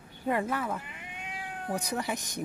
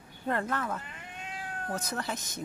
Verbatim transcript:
有点辣吧，我吃的还行。